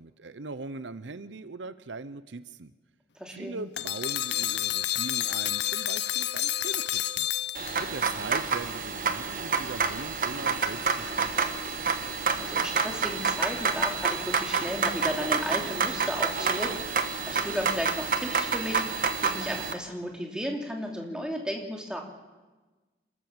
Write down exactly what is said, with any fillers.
mit Erinnerungen am Handy oder kleinen Notizen. Verstehe. Viele bauen sie in ihre Routinen ein, zum Beispiel beim Zähneputzen. Mit der Zeit werden diese Routinen wiederholen immer selbstverständlich. Also in stressigen Zeiten, da kann ich wirklich schnell mal wieder dann in alte Muster auch zurück. Hast du da vielleicht noch Tipps für mich, wie ich mich einfach besser motivieren kann, dann so neue Denkmuster